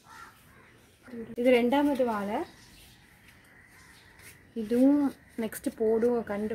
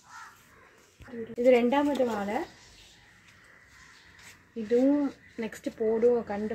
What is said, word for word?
இது ரெண்டாவது வாழை. இதுவும் நெக்ஸ்ட் போடும் கண்டு